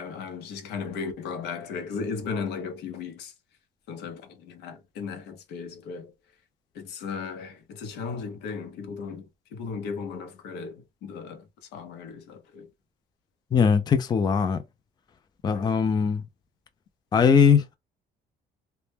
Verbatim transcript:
I'm just kind of being brought back to it because it's been in like a few weeks since I've been in that in that headspace. But it's uh it's a challenging thing. People don't people don't give them enough credit. The, the songwriters out there. Yeah, it takes a lot. But um, I